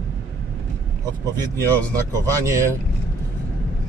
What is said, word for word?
odpowiednie oznakowanie